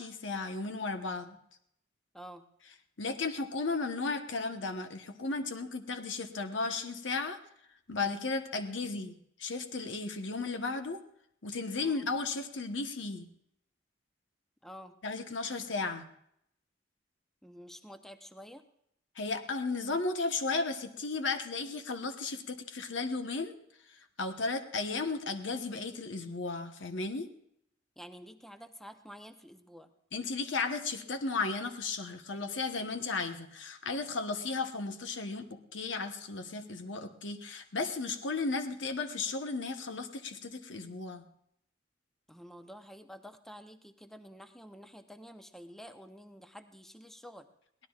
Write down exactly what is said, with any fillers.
ساعة يومين ورا بعض. اه. لكن حكومة ممنوع الكلام ده. ما- الحكومة انت ممكن تاخدي شيفت اربعة وعشرين ساعة، بعد كده تأجزي شيفت الايه في اليوم اللي بعده، وتنزلي من اول شيفت البي سي اه. تاخدي اتناشر ساعة. مش متعب شوية؟ هي النظام متعب شوية، بس بتيجي بقى تلاقيكي خلصتي شيفتاتك في خلال يومين او ثلاث ايام، وتأجزي بقية الاسبوع. فاهماني؟ يعني ليكي عدد ساعات معين في الأسبوع؟ انت ليكي عدد شيفتات معينة في الشهر، خلصيها زي ما انت عايزة. عايزة تخلصيها في خمستاشر يوم اوكي، عايزة تخلصيها في اسبوع اوكي، بس مش كل الناس بتقبل في الشغل ان هي تخلصتك شيفتاتك في اسبوع. ما هو الموضوع هيبقى ضغط عليكي كده من ناحية، ومن ناحية تانية مش هيلاقوا ان حد يشيل الشغل.